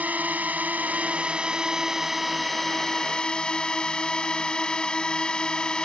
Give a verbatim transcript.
(no speech)